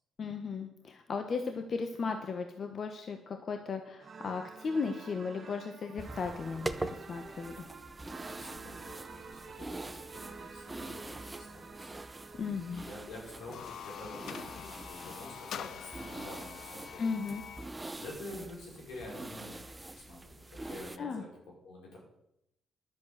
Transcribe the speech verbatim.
Мгм. А вот если бы пересматривать, вы больше какой-то, а, активный фильм или больше созерцательный бы пересматривали? Мгм. Я я без наушников, я даже вот вот мозг отключится, когда вот посмотришь что-то. Мгм. Да, это я люблю, кстати говоря, аниме пересматривать. Это я люблю Да. называть его полуметр